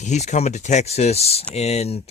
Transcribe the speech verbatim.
he's coming to Texas in